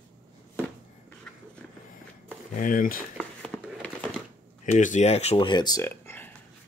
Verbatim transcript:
And here's the actual headset.